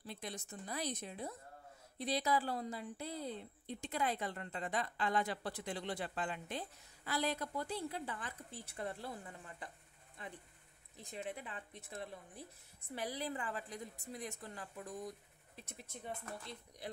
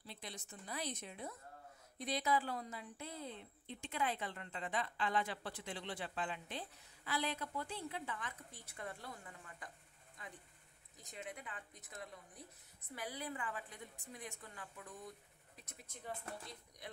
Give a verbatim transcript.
మీకు తెలుస్తుందా ఈ షేడు? ఇది ఏ కలర్లో ఉందంటే ఇటుక రాయి కలర్ అంటారు కదా, అలా చెప్పొచ్చు తెలుగులో చెప్పాలంటే. లేకపోతే ఇంకా డార్క్ పీచ్ కలర్లో ఉందన్నమాట. అది ఈ షేడ్ అయితే డార్క్ పీచ్ కలర్లో ఉంది. స్మెల్ ఏం రావట్లేదు. లిప్స్ మీద వేసుకున్నప్పుడు పిచ్చి పిచ్చిగా స్మోకీ